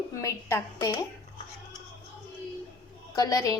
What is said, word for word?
मीठ टाकते. कलर